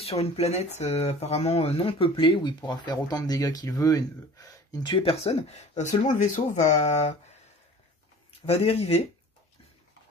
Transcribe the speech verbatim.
Sur une planète euh, apparemment euh, non peuplée, où il pourra faire autant de dégâts qu'il veut et ne, et ne tuer personne. Euh, seulement le vaisseau va, va dériver.